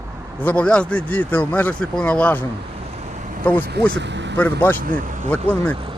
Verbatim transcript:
зобов'язаний діяти в межах своїх повноважень та у спосіб, передбачений законами